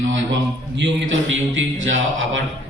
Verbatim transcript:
এবং নিয়মিত ডিউটি যা আবার